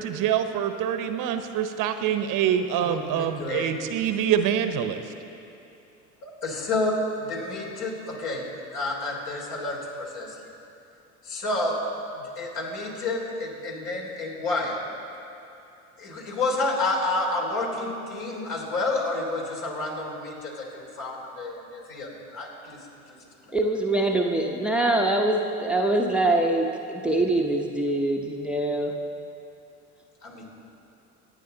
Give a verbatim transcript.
to jail for thirty months for stalking a, a, a, a T V evangelist. So, the media, okay, uh, and there's a lot to process here. So, a media, and, and then, and why? It, it was a, a, a working team as well, or it was just a random media that you found in the, the theater? Uh, please, please. It was random. No, I was, I was like dating this dude, you know.